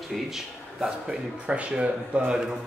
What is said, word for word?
That's putting new pressure and burden on